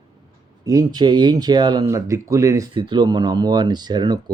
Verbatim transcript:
ఏం చే ఏం చేయాలన్న దిక్కులేని స్థితిలో మనం అమ్మవారిని శరణు